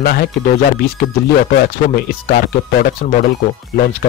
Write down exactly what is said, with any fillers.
है कि दो हज़ार बीस के दिल्ली ऑटो एक्सपो में इस कार के प्रोडक्शन मॉडल को लॉन्च कर